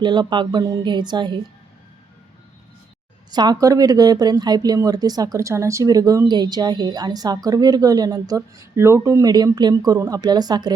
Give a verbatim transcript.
आपल्याला पाक बनवून घ्यायचा आहे. साखर विरघळेपर्यंत हाय फ्लेमवरती साखर छान अशी विरघळून घ्यायची आहे आणि साखर विरघळल्यानंतर लो टू मिडियम फ्लेम करून आपल्याला साखरे